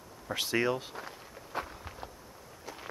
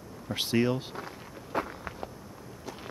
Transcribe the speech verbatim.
Or seals.